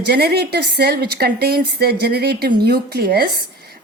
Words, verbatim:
generative cell which contains the generative nucleus